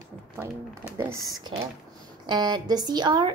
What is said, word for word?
Point like this. Okay. Uh, the C R